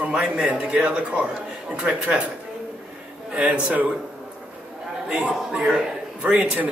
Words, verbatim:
for my men to get out of the car and direct traffic. And so they, they are very intimidating.